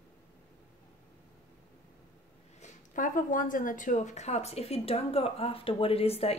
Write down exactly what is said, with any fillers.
Five of Wands and the Two of Cups. If you don't go after what it is that